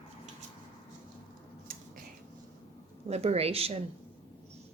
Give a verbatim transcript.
Okay. Liberation.